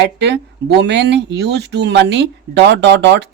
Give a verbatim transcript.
at women used to money dot dot dot